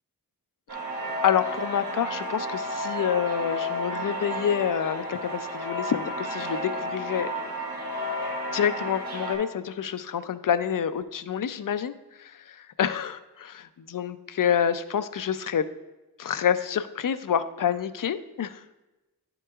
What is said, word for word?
Alors pour ma part, je pense que si, heu, je me réveillais, heu, avec la capacité de voler, ça veut dire que si je le découvrirais directement après mon réveil, ça veut dire que je serais en train de planer, heu, au-dessus de mon lit, j'imagine? Donc heu, je pense que je serais très surprise, voire paniquée.